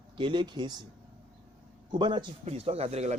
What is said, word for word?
Kele kesi. Kubana chief priest, toka adrega la